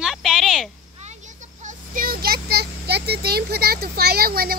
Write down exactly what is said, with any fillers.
Not better. Uh, you're supposed to get the get the thing, put out the fire when it